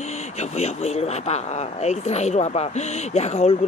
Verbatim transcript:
여보 여보 일로 와봐. 애기들아 이리 와봐. 야가 얼굴